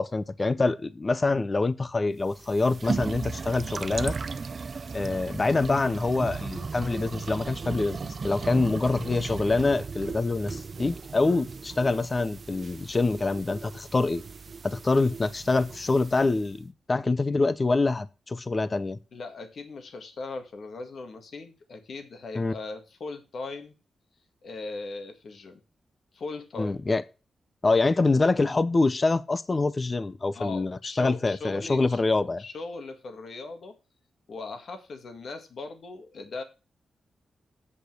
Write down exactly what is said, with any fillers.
فهمتك. يعني انت مثلا لو انت خي... لو اتخيرت مثلا ان انت تشتغل شغلانه آه، بعيدا بقى عن هو الفاميلي بيزنس، لو ما كانش فاميلي بيزنس، لو كان مجرد هي شغلانه في الغزل والنسيج، او تشتغل مثلا في الجيم الكلام ده، انت هتختار ايه؟ هتختار انك تشتغل في الشغل بتاع ال... بتاعك اللي انت فيه دلوقتي، ولا هتشوف شغلانه تانية؟ لا اكيد مش هشتغل في الغزل والنسيج، اكيد امم هيبقى فول تايم في الجيم، فول تايم. امم يعني اه يعني انت بالنسبه لك الحب والشغف اصلا هو في الجيم، او في ال- اه انك تشتغل شغ- في في شغلي شغل في ش- الرياضه يعني. شغل في الرياضة، واحفز الناس برضو ده